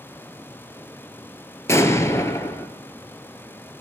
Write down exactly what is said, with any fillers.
(no speech)